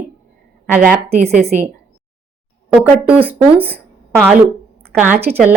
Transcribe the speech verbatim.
ఆ ర్యాప్ తీసేసి ఒక టూ స్పూన్స్ పాలు కాచి చల్ల